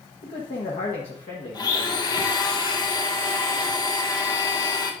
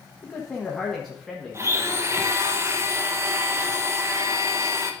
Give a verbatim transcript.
It's a good thing the Harlings are friendly.